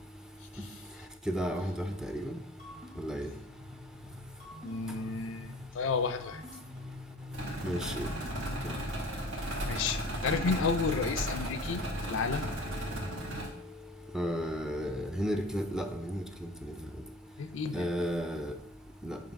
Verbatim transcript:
كده واحد واحد تقريبا ولا ايه؟ اه واحد واحد. ماشي ماشي. تعرف مين أول رئيس أمريكي في العالم؟ آه... هنري كلينتون. لا هنري كلينتون ايه؟ ايه؟ آه... لا